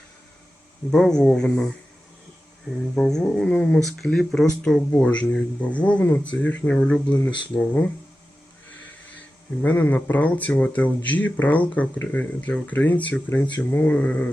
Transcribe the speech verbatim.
Бавовна. Бавовну в Москві просто обожнюють. Бавовну – це їхнє улюблене слово. У мене на пралці от ел джі пралка для українців, українською мовою